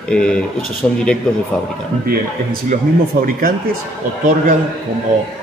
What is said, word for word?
Eh, esos son directos de fábrica. Bien, es decir, los mismos fabricantes otorgan como